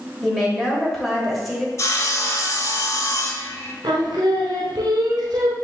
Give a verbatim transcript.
He made no reply, but seated. I'm good at being stupid.